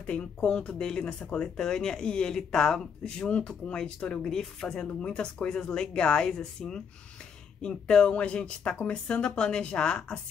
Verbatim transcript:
Tem um conto dele nessa coletânea e ele tá junto com a editora O Grifo fazendo muitas coisas legais, assim. Então, a gente tá começando a planejar, assim,